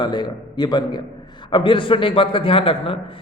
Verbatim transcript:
डालेगा, ये बन गया। अब डियर स्टूडेंट एक बात का ध्यान रखना